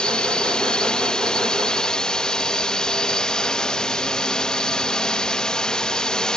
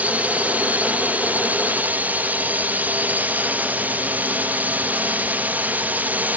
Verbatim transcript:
(no speech)